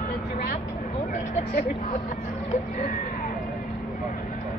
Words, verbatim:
The giraffe can only catch everyone.